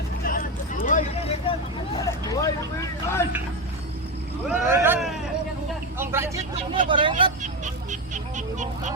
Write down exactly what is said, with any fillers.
Ông đại chiến chung nữa vào đây đất.